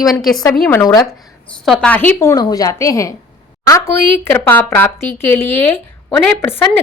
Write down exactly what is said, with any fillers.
जीवन के सभी मनोरथ स्वतः ही पूर्ण हो जाते हैं। माँ कोई कृपा प्राप्ति के लिए उन्हें प्रसन्न